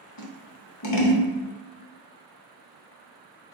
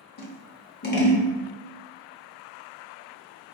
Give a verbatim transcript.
(no speech)